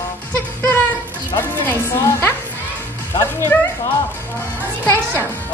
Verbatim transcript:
특별한 이벤트가 있습니다. 나중에 봐. 스페셜.